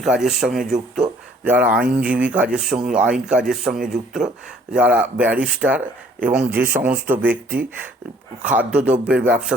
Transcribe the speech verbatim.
কাজের সঙ্গে যুক্ত, যারা আইনজীবী কাজের সঙ্গে আইন কাজের সঙ্গে যুক্ত, যারা ব্যারিস্টার এবং যে সমস্ত ব্যক্তি খাদ্যদ্রব্যের ব্যবসা